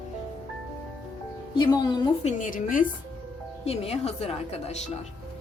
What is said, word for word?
Limonlu muffinlerimiz yemeğe hazır arkadaşlar.